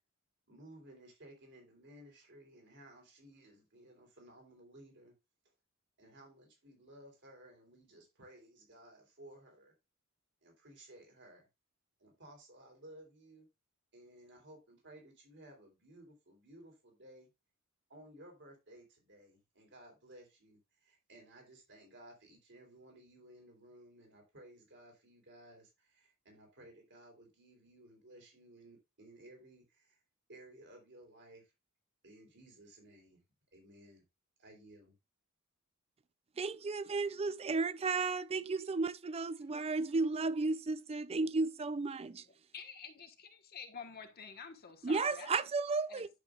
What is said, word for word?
moving and shaking in the ministry, and how she is being a phenomenal leader, and how much we love her, and we just praise God for her and appreciate her. And Apostle, I love you, and I hope and pray that you have a beautiful, beautiful day on your birthday today, and God bless you. And I just thank God for each and every one of you in the room, and I praise God for you guys, and I pray that God will give you and bless you in, in every area of your life. In Jesus' name, amen. I yield. Thank you, Evangelist Erica. Thank you so much for those words. We love you, sister. Thank you so much. And, and just can I say one more thing? I'm so sorry. Yes, absolutely. As,